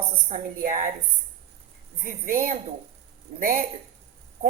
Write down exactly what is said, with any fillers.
nossos familiares, vivendo, né,